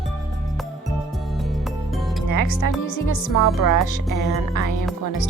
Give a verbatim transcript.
Next, I'm using a small brush and I am going to